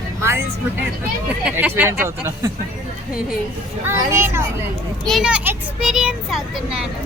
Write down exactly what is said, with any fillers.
experience అవుతున్నా నేను experience అవుతున్నాను